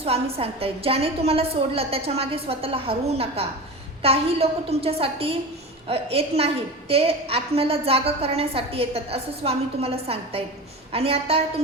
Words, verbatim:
स्वामी सांगतायत, ज्याने तुम्हाला सोडलं त्याच्या मागे स्वतःला हरवू नका. काही लोक तुमच्यासाठी येत नाहीत, ते आत्म्याला जागा करण्यासाठी येतात असं स्वामी तुम्हाला सांगतायत. आणि आता